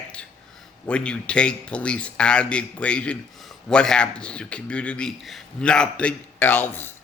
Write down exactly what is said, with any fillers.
when you take police out of the equation, what happens to community? Nothing else